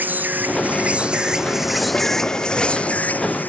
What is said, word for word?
(no speech)